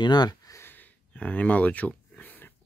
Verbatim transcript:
Inar. Yani malucu.